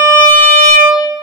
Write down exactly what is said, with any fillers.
(no speech)